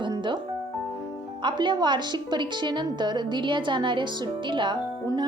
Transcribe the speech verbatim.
बंद. आपल्या वार्षिक परीक्षेनंतर दिल्या जाणाऱ्या सुट्टीला उन्हाळ्यात